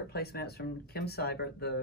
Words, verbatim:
placemats from Kim Seibert, the